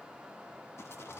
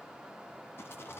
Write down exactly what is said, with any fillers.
(no speech)